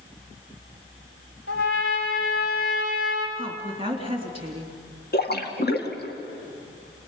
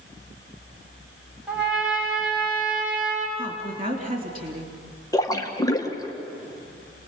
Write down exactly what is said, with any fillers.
Hop without hesitating.